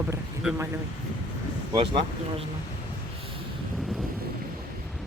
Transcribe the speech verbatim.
Добре, вималюй. Можна? Можна.